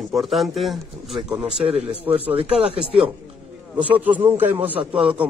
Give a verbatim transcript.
Importante reconocer el esfuerzo de cada gestión. Nosotros nunca hemos actuado como